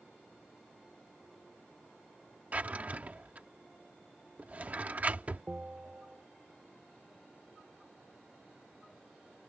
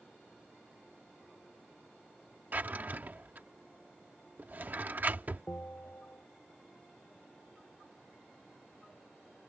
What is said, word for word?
(no speech)